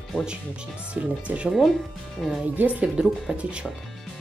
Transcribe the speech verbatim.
очень-очень сильно тяжело, если вдруг потечет.